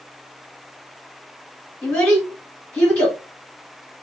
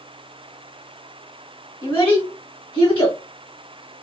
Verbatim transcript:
You ready? Here we go.